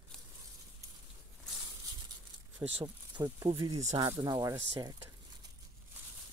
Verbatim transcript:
Foi, só, foi pulverizado na hora certa.